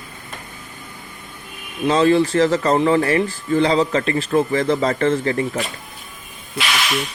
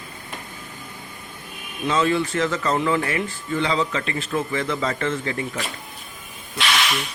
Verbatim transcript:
Now you'll see as the countdown ends, you'll have a cutting stroke where the batter is getting cut.